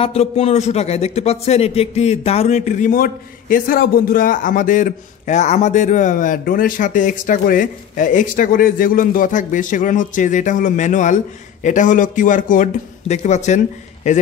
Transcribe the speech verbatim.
মাত্র পনেরোশো টাকায় দেখতে পাচ্ছেন। এটি একটি দারুণ একটি রিমোট। এছাড়াও বন্ধুরা আমাদের আমাদের ড্রোনের সাথে এক্সট্রা করে এক্সট্রা করে যেগুলো দেওয়া থাকবে সেগুলো হচ্ছে যে এটা হলো ম্যানুয়াল, এটা হলো কিউআর কোড দেখতে পাচ্ছেন।